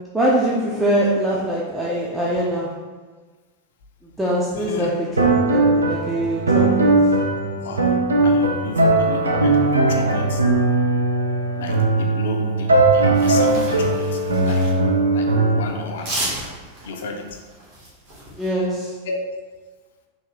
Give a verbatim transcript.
Why did you prefer laugh like I hyena than sneeze like a trumpet? Like, like a trumpet? Wow. And if and, and even trumpets, like they blow the, the sound of the trumpet, like like one on one. You've heard it. Yes.